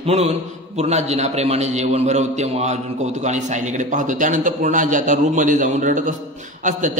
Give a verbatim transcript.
म्हणून पूर्णाजींना प्रेमाने जेवण भरवत तेव्हा अर्जुन कौतुकाने सायलीकडे पाहतो. त्यानंतर पूर्णाजी आता रूम मध्ये जाऊन रडत असतात.